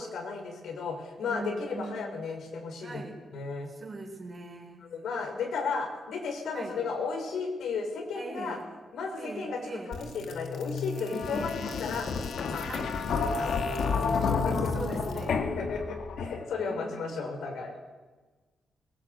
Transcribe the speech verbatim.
しかないですけど、まあできれば早くねしてほしいですね。そうですね。まあ出たら出て、しかもそれが美味しいっていう世間が、まず世間がちょっと試していただいて、美味しいという評判にしたら、そうですね。それを待ちましょう、お互い。